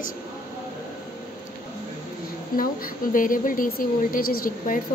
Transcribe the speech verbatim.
Now variable D C voltage is required for